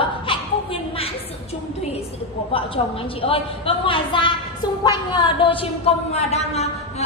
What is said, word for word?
hạnh phúc viên mãn, sự chung thủy, sự của vợ chồng anh chị ơi. Và ngoài ra xung quanh đôi chim công đang